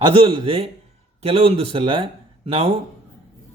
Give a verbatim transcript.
ಅದು ಅಲ್ಲದೆ ಕೆಲವೊಂದು ಸಲ ನಾವು